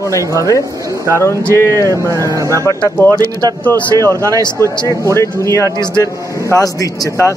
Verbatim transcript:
এইভাবে কারণ যে ব্যাপারটা কোঅর্ডিনেটর তো সে অর্গানাইজ করছে করে জুনিয়র আর্টিস্টদের কাজ দিচ্ছে, তার